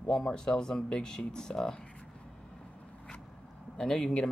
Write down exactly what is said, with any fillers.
Walmart sells them big sheets. Uh, I know you can get them